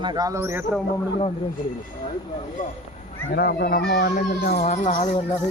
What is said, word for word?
நான் காலைல ஒரு எட்டரை ஒம்பது மணிக்கெலாம் வந்துடும் சொல்லிடுது. ஏன்னா அப்போ நம்ம வரலன்னு சொல்லிட்டு அவன் வரல, ஆள் வரல.